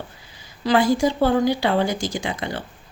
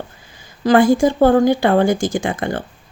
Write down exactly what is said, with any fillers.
মাহি তার পরনের টাওয়ালের দিকে তাকালো।